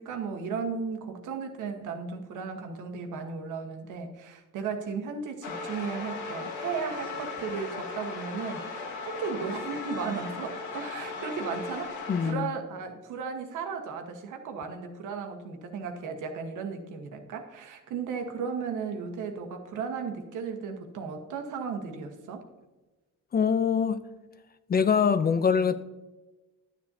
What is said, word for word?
그러니까 뭐 이런 걱정들 때문에 나는 좀 불안한 감정들이 많이 올라오는데, 내가 지금 현재 집중해야 할 것, 해야 할 것들을 적다 보면은 할 게 너무 많아서 그렇게 많잖아? 음, 불안, 아, 불안이 사라져. 아, 다시 할 거 많은데 불안한 거 좀 이따 생각해야지. 약간 이런 느낌이랄까? 근데 그러면은 요새 너가 불안함이 느껴질 때는 보통 어떤 상황들이었어? 어, 내가 뭔가를